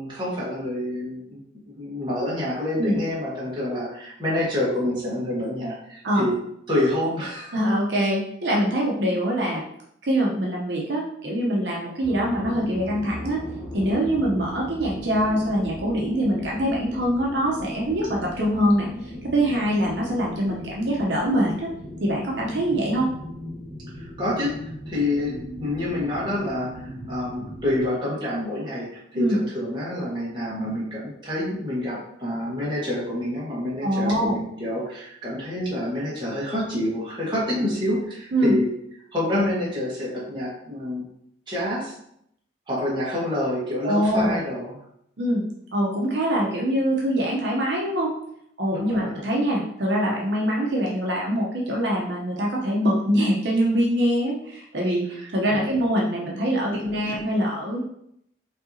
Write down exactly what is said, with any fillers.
không phải là người, mà ở nhạc lên để Ừm. nghe, mà thường thường là manager của mình sẽ là người mở nhạc, Ờ. thì tùy hôm. À, ô kê. Với lại mình thấy một điều á là khi mà mình làm việc á, kiểu như, mình làm một cái gì đó mà nó hơi kỳ bị căng thẳng á, thì nếu như mình mở cái nhạc jazz hay là nhạc cổ điển thì mình cảm thấy bản thân á nó sẽ thứ nhất là tập trung hơn nè, cái thứ hai là nó sẽ làm cho mình cảm giác là đỡ mệt á, thì bạn có cảm thấy như vậy hông? Có chứ, thì, như mình nói đó là, ờm, tùy vào tâm trạng mỗi ngày, thì Ừm. thường thường á là ngày nào mà mình cảm thấy mình gặp, à, manager của mình á, mà manager của Ồ! mình, kiểu, cảm thấy là manager hơi khó chịu, hơi khó tính một xíu, Ừm. thì hôm đó manager sẽ bật nhạc, ừm, jazz hoặc là nhạc không lời, kiểu, Ồ! lo-fi đồ. Ừm, ồ, cũng khá là, kiểu như, thư giãn, thoải mái, đúng hông? Ồ, Đúng nhưng mà rồi. mình thấy nha, thực ra là bạn may mắn khi bạn được làm ở một cái chỗ làm mà người ta có thể bật nhạc cho nhân viên nghe á, tại vì thực ra là cái mô hình này mình thấy là ở Việt Nam hay là ở